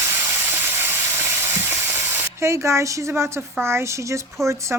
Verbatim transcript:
Hey guys, she's about to fry. She just poured some